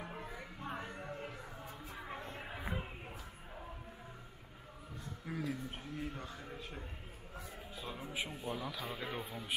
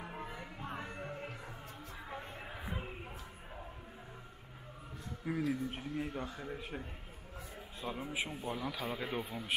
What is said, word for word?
میبینید اینجوری میای داخلش سالنشون بالا طبقه دومش.